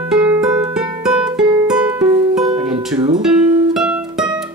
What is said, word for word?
Again, two.